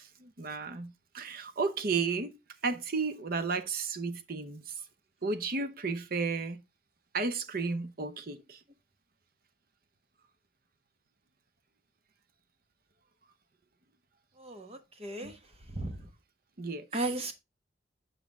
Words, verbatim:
Nah. Okay. Auntie that likes sweet things. Would you prefer ice cream or cake? Oh, okay. Yes. Ice